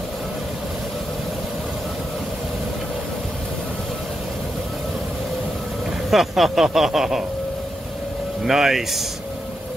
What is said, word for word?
Nice.